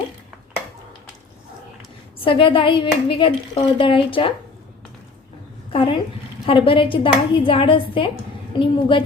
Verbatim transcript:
सगळ्या डाळी वेगवेगळ्या दळायच्या, कारण हरभऱ्याची डाळ ही जाड असते आणि मुगाची